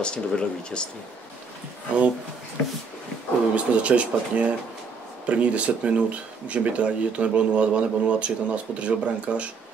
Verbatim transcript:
vlastně dovedl k vítězství? No, my jsme začali špatně. Prvních deset minut, můžeme být rádi, že to nebylo nula dva nebo nula tři, tam nás podržel brankář.